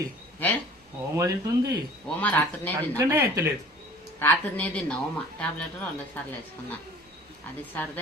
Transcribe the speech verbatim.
ఓమా తింటుంది. ఓమా రాత్రినే తిన్నా, రాత్రినే తిన్నా ఓమా టాబ్లెట్ రెండు సార్లు వేసుకున్నా. అది సర్దే